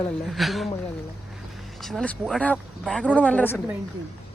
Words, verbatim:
പക്ഷെ നല്ല സ്പോ എടാ ബാക്ക്ഗ്രൗണ്ട് നല്ല രസമുണ്ട്.